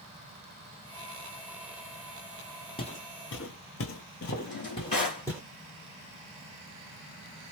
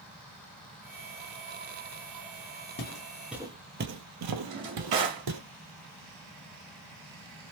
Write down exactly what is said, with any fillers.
(no speech)